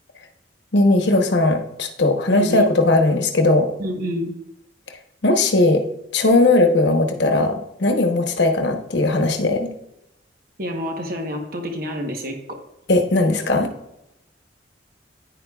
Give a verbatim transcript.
ねえねえ、ヒロさん、ちょっと話したいことがあるんですけど、うんうん。もし超能力が持てたら何を持ちたいかなっていう話で、いや、もう私はね、圧倒的にあるんですよ、一個。え、何ですか？